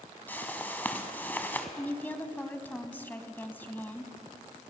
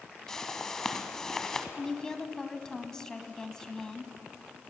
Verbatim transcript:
And you feel the flower tones strike against your hand.